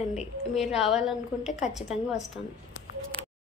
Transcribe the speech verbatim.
అండి మీరు రావాలనుకుంటే ఖచ్చితంగా వస్తాను.